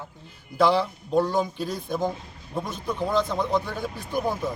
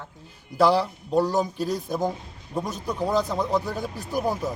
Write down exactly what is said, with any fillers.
দা, বল্লম, কিরিস এবং গোপন সূত্র খবর আছে আমাদের ওদের কাছে পিস্তল পর্যন্ত